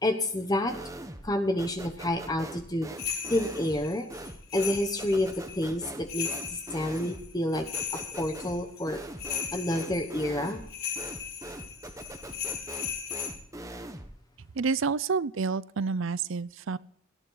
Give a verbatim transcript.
It's that combination of high altitude, thin air, and the history of the place that makes the Stanley feel like a portal for another era. It is also built on a massive foundation